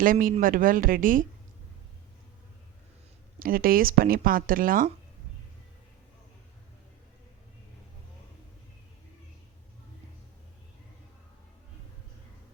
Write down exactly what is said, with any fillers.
கட்லை மீன் வறுவல் ரெடி. இதை டேஸ்ட் பண்ணி பார்த்துடலாம்.